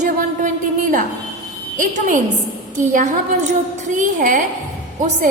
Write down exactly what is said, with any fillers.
जो one twenty मिला, it means कि यहाँ पर जो थ्री है उसे